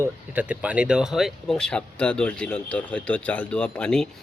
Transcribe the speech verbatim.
এটাতে পানি দেওয়া হয় এবং সপ্তাহ দশ দিন অন্তর হয়তো চাল ধোয়া পানি